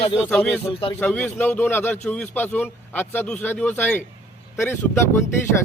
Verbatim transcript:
सव्वीस सव्वीस नऊ दोन हजार चोवीस पासून आजचा दुसरा दिवस आहे, तरी सुद्धा कोणतेही